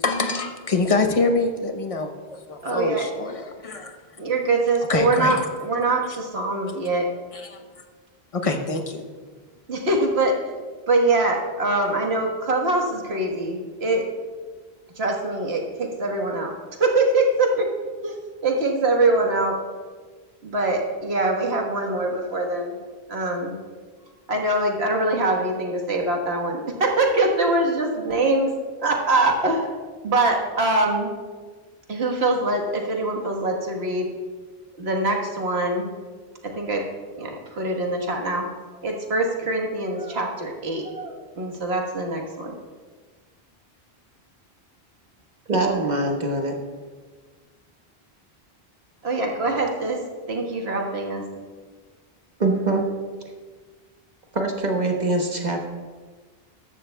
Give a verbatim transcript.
Can you guys hear me? Let me know. Oh, yeah. You're good, sis. Okay, we're great. not we're not to Psalms yet. Okay, thank you. but but yeah, um, I know Clubhouse is crazy. It trust me, it kicks everyone out. It kicks everyone out. But yeah, we have one more before then. Um, I know, like I don't really have anything to say about that one because there was just names. But um, who feels led? If anyone feels led to read the next one, I think I yeah put it in the chat now. It's First Corinthians chapter eight, and so that's the next one. I don't mind doing it. Oh yeah, go ahead, sis. Thank you for helping us. Mm-hmm. First Corinthians chapter